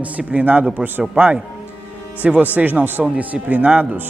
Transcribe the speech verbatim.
disciplinado por seu pai? Se vocês não são disciplinados,